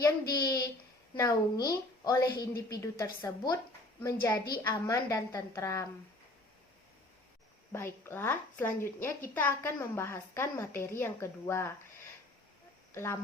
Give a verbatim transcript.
yang dinaungi oleh individu tersebut menjadi aman dan tentram. Baiklah, selanjutnya kita akan membahaskan materi yang kedua.